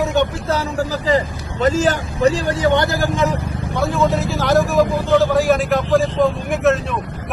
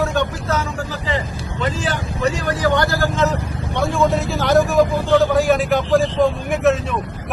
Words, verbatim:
കപ്പിത്താനുണ്ടെന്നൊക്കെ വലിയ വലിയ വലിയ വാചകങ്ങൾ പറഞ്ഞുകൊണ്ടിരിക്കുന്ന ആരോഗ്യവകുപ്പ് മന്ത്രിയോട് പറയുകയാണ് ഈ കപ്പലിപ്പോ മുങ്ങിക്കഴിഞ്ഞു.